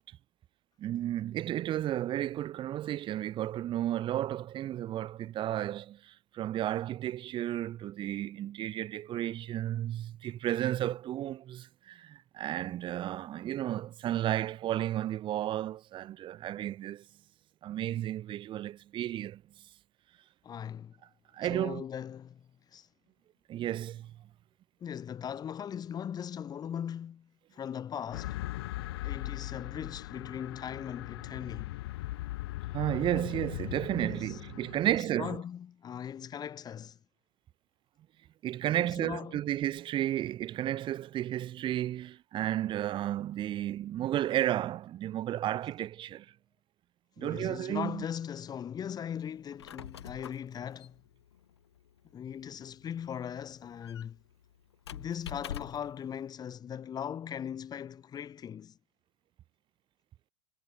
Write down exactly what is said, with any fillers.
Mm, it, it was a very good conversation. We got to know a lot of things about the Taj, from the architecture to the interior decorations, the presence of tombs, and uh, you know, sunlight falling on the walls, and uh, having this amazing visual experience. Fine. I So don't. the Yes. yes, the Taj Mahal is not just a monument from the past. It is a bridge between time and eternity. Ah, yes, yes, Yes, definitely. It connects it's us. not. Uh, it connects us. It connects It's us not. to the history. It connects us to the history and uh, the Mughal era, the Mughal architecture. Don't Yes, you it's not agree? just a song. Yes, I read that. I read that it is a spirit for us, and this Taj Mahal reminds us that love can inspire great things.